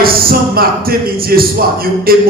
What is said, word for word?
ce matin, midi et soir, une émotion.